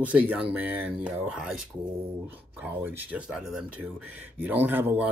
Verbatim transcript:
we'll say young man, you know, high school, college, just out of them two. You don't have a lot